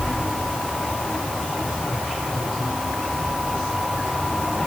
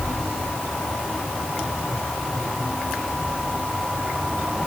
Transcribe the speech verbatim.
(no speech)